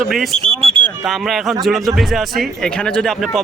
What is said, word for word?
Bridge. তা আমরা এখন ঝুলন্ত ব্রিজে আছি। এখানে যদি আপনি